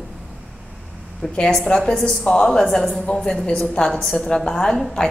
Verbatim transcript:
Porque as próprias escolas, elas não vão vendo o resultado do seu trabalho, o pai